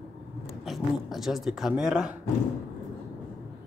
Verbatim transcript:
Let me adjust the camera.